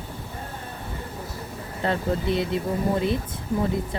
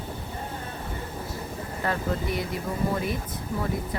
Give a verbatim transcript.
তারপর দিয়ে দিব মরিচ, মরিচ